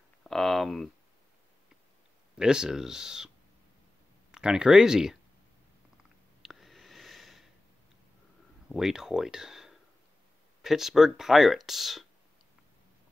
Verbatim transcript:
Um, this is kind of crazy. Wait, Hoyt. Pittsburgh Pirates.